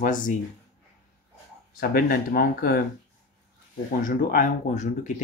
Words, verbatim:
vazio. Sabendo de antemão que o conjunto A é um conjunto que tem